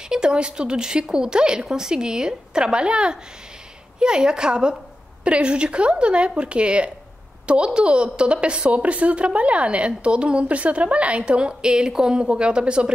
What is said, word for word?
Então isso tudo dificulta ele conseguir trabalhar. E aí acaba prejudicando, né? Porque todo, toda pessoa precisa trabalhar, né? Todo mundo precisa trabalhar. Então ele, como qualquer outra pessoa,